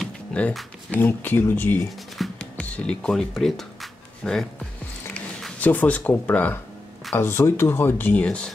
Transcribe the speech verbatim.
né? E um quilo de silicone preto, né? Se eu fosse comprar as oito rodinhas